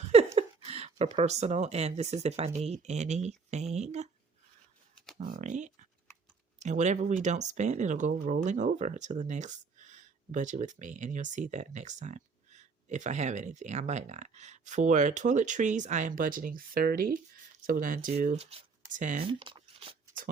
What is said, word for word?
for personal. And this is if I need anything. All right. And whatever we don't spend, it'll go rolling over to the next budget with me. And you'll see that next time. If I have anything, I might not. For toiletries, I am budgeting thirty. So we're going to do ten,